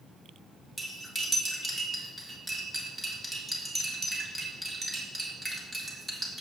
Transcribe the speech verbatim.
(no speech)